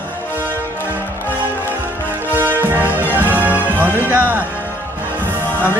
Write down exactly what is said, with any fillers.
ขออนุญาต